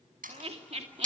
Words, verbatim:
(no speech)